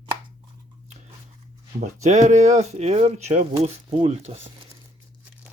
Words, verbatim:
baterijas ir čia bus pultas.